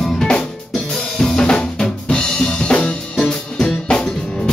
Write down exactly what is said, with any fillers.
(no speech)